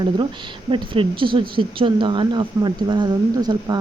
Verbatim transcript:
ಮಾಡಿದ್ರು. But fridge switch ಒಂದು on off ಮಾಡ್ತೀವಲ್ಲ ಅದೊಂದು ಸ್ವಲ್ಪ